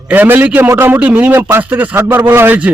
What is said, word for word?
MLA কে মোটামুটি minimum পাঁচ থেকে সাতবার বলা হয়েছে।